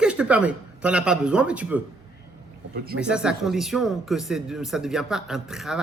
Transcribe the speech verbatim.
Ok, je te permets. Tu n'en as pas besoin, mais tu peux. On peut mais ça, c'est à condition que ça ne devient pas un travail.